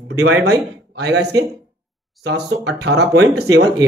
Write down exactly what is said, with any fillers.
Divide by आएगा इसके सात सौ अट्ठारह पॉइंट सेवन एट।